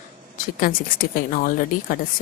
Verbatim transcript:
chicken sixty five நான் already கடைசி